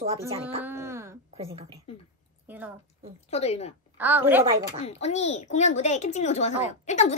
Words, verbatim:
도합이지 않을까? 음. 그런 생각을 해. 음. 윤호. 응. 저도 윤호야. 아 그래? 이거 봐 이거 봐. 응. 언니 공연 무대 캠 찍는 거 좋아서요. 어. 일단 무대